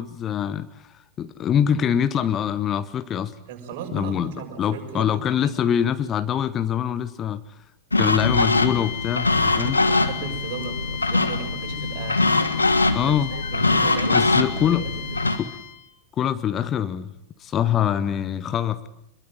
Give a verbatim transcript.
يعني ممكن كان يطلع من من افريقيا اصلا. كان خلاص بقى لو هيطلع لو بأفريقيا. لو كان لسه بينافس على الدوري كان زمانه لسه، كان اللعيبه مشغوله وبتاع، أنت فاهم. أعتقد في دوري أبطال أفريقيا دي ما كانتش هتبقى اه زي البرازيل بس والأرجنتين كولر، والبرازيل. كولر في الاخر الصراحه يعني خرف.